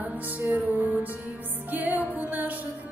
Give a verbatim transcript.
Сиротів з є у наших